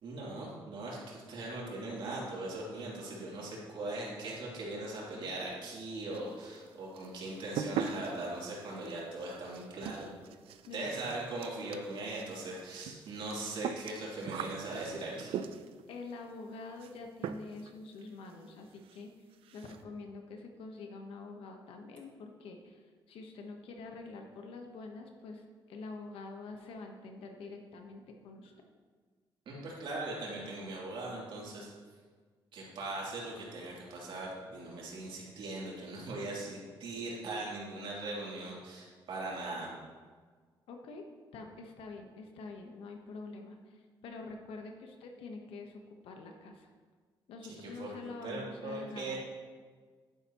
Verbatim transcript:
No, no, es que ustedes no tienen nada, todo eso es mío, entonces yo no sé cuál es, qué es lo que vienes a pelear aquí o, o con qué intenciones, la verdad, no sé cuando ya todo está muy claro. Debes saber cómo fui yo con ella, entonces no sé qué es lo que me vienes a decir aquí. El abogado ya tiene eso en sus manos, así que les recomiendo que se consiga un abogado también, porque si usted no quiere arreglar por las buenas, pues el abogado se va a entender directamente con usted. Mm, Pues claro, yo también tengo mi abogado, entonces que pase lo que tenga que pasar y no me siga insistiendo, yo no voy a asistir a ninguna reunión para nada. Ok, ta- está bien, está bien, no hay problema. Pero recuerde que usted tiene que desocupar la casa. Sí, Nosotros yo no por, se lo pero vamos a ¿por dejar qué? ahí.